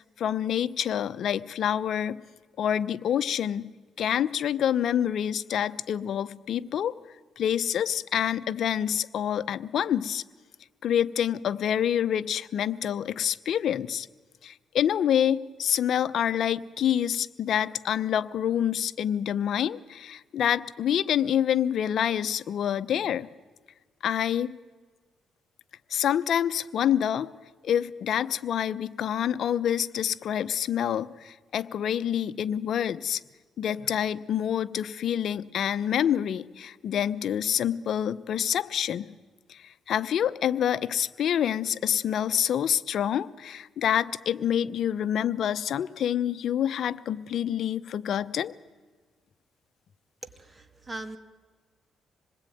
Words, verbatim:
from nature like flower or the ocean can trigger memories that evolve people, places and events all at once, creating a very rich mental experience. In a way, smell are like keys that unlock rooms in the mind that we didn't even realize were there. I sometimes wonder if that's why we can't always describe smell accurately in words that tied more to feeling and memory than to simple perception. Have you ever experienced a smell so strong that it made you remember something you had completely forgotten? Um,